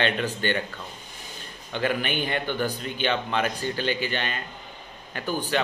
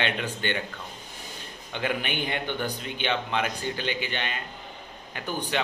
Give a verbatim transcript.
Address दे रखा हो। अगर नहीं है तो दसवीं की आप मार्कशीट लेके जाएं, है तो उससे